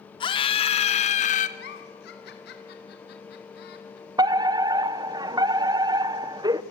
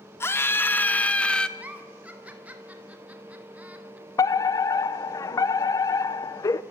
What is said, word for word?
(no speech)